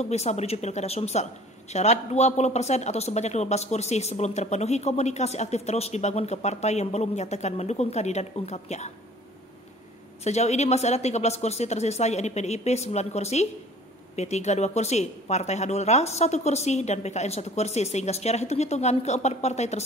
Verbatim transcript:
bisa menuju Pilkada Sumsel. Syarat dua puluh persen atau sebanyak lima belas kursi sebelum terpenuhi, komunikasi aktif terus dibangun ke partai yang belum menyatakan mendukung kandidat, ungkapnya. Sejauh ini masih ada tiga belas kursi tersisa, yakni P D I P sembilan kursi, P tiga dua kursi, Partai Hanura satu kursi, dan P K N satu kursi, sehingga secara hitung-hitungan keempat partai tersebut